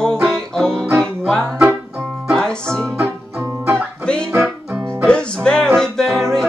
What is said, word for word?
The only one I see. V is very, very